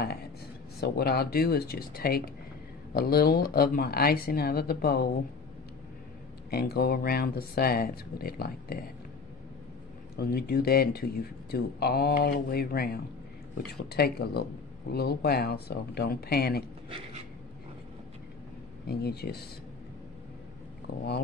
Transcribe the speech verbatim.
So what I'll do is just take a little of my icing out of the bowl and go around the sides with it like that. And you do that until you do all the way around, which will take a little, a little while, so don't panic. And you just go all